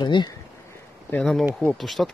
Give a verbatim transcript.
Они, я на новую площадку